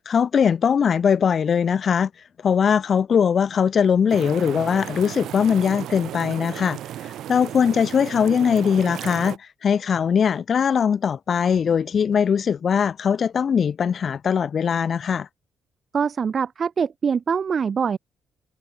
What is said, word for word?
เขาเปลี่ยนเป้าหมายบ่อยๆเลยนะคะ เพราะว่าเขากลัวว่าเขาจะล้มเหลวหรือว่ารู้สึกว่ามันยากเกินไปนะคะ เราควรจะช่วยเขายังไงดีล่ะคะให้เขาเนี่ยกล้าลองต่อไปโดยที่ไม่รู้สึกว่าเขาจะต้องหนีปัญหาตลอดเวลานะคะก็สำหรับถ้าเด็กเปลี่ยนเป้าหมายบ่อย